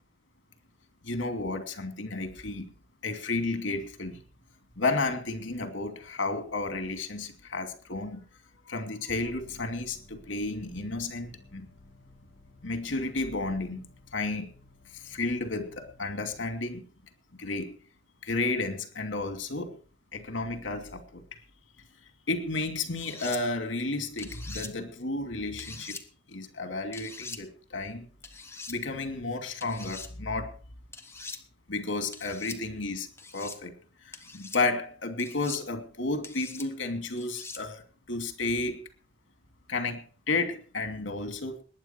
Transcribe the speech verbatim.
You know what? Something I feel I feel grateful when I'm thinking about how our relationship has grown from the childhood funnies to playing innocent m- maturity bonding, fine, filled with understanding, gra- gradients, and also economical support. It makes me uh, realistic that the true relationship is evaluating with time, becoming more stronger, not because everything is perfect, but uh, because uh, both people can choose uh, to stay connected and also